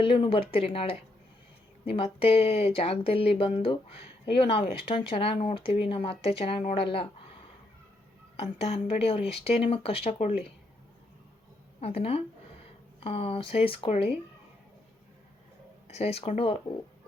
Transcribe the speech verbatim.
ಅಲ್ಲೂ ಬರ್ತೀರಿ ನಾಳೆ ನಿಮ್ಮ ಅತ್ತೆ ಜಾಗದಲ್ಲಿ ಬಂದು ಅಯ್ಯೋ ನಾವು ಎಷ್ಟೊಂದು ಚೆನ್ನಾಗಿ ನೋಡ್ತೀವಿ ನಮ್ಮ ಅತ್ತೆ ಚೆನ್ನಾಗಿ ನೋಡಲ್ಲ ಅಂತ ಅನ್ಬೇಡಿ. ಅವ್ರು ಎಷ್ಟೇ ನಿಮಗೆ ಕಷ್ಟ ಕೊಡಲಿ ಅದನ್ನು ಸಹಿಸ್ಕೊಳ್ಳಿ. ಸಹಿಸ್ಕೊಂಡು